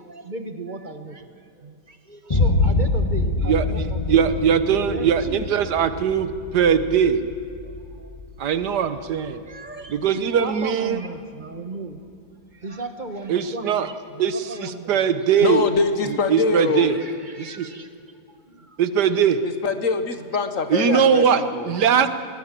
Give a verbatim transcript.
maybe the what I know. So at the end of the day, your your your turn, your interests are two per day. I know what I'm saying because even me. It's after one. It's not. It's it's per day. No, it's per day. It's per day. It's, it's per day. It's per day. These banks are. You know what? Last